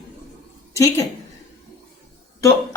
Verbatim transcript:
ठीक है। तो